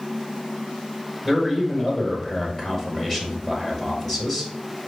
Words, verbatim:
There are even other apparent confirmations of the hypothesis.